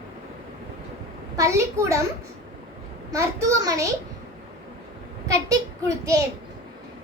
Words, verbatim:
பள்ளிக்கூடம், மருத்துவமனை கட்டி கொடுத்தேன்.